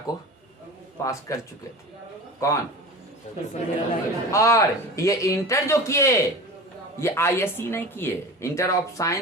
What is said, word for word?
को पास कर चुके थे। कौन? और ये इंटर जो किए ये आईएससी नहीं किए, इंटर ऑफ साइंस